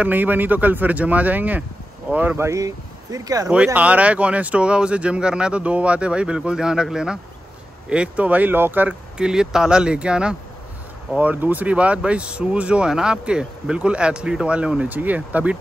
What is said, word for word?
नहीं बनी तो कल फिर जिम आ जाएंगे। और भाई फिर क्या, कोई आ रहा है कॉनेस्ट होगा, उसे जिम करना है तो दो बातें भाई बिल्कुल ध्यान रख लेना। एक तो भाई लॉकर के लिए ताला लेके आना, और दूसरी बात भाई शूज़ जो है ना आपके बिल्कुल एथलीट वाले होने चाहिए, तभी